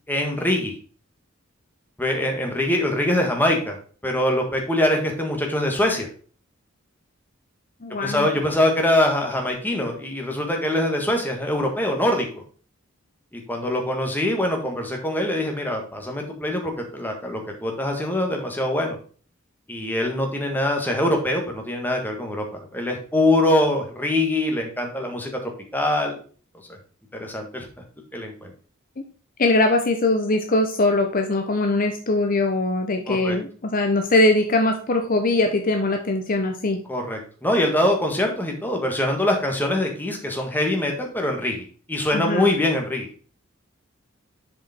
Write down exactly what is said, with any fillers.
en reggae. En, en reggae, el reggae es de Jamaica, pero lo peculiar es que este muchacho es de Suecia. Yo, wow. pensaba, yo pensaba que era jamaiquino y resulta que él es de Suecia, es europeo, nórdico. Y cuando lo conocí, bueno, conversé con él, le dije, mira, pásame tu playlist porque la, lo que tú estás haciendo es demasiado bueno. Y él no tiene nada, o sea, es europeo, pero no tiene nada que ver con Europa. Él es puro reggae, le encanta la música tropical. Entonces, interesante el, el encuentro. Él graba así sus discos solo, pues no como en un estudio de que, correcto. O sea, no se dedica más por hobby y a ti te llamó la atención así. Correcto. No, y él ha dado conciertos y todo, versionando las canciones de Kiss que son heavy metal, pero en reggae. Y suena uh-huh. muy bien en reggae.